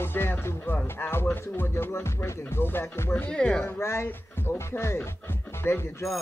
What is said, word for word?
Down to uh, an hour or two on your lunch break and go back to work yeah. again, right? Okay. Then your job